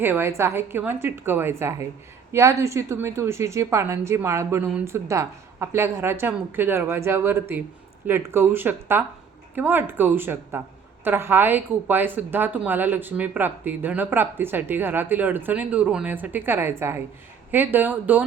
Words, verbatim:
ठेवायचा आहे किंवा चिटकवायचा आहे। या दिवशी तुम्ही तुळशीची पानांची माळ बनवून सुद्धा आपल्या घराच्या मुख्य दरवाजावरती लटकवू शकता किंवा अटकवू शकता। तर हा एक उपायसुद्धा तुम्हाला लक्ष्मी प्राप्ती, धनप्राप्तीसाठी, घरातील अडचणी दूर होण्यासाठी करायचा आहे। हे द दोन